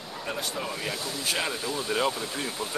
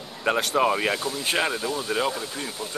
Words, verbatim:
dalla storia, a cominciare da una delle opere più importanti